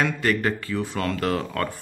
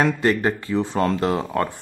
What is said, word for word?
and take the cue from the or